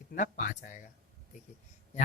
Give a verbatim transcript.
कितना पाँच आएगा। देखिए